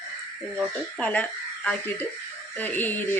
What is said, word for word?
ഇങ്ങോട്ട് തല ആക്കിയിട്ട് ഈ